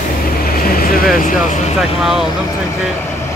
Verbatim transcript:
ikinci versiyasını çəkməli oldum çünki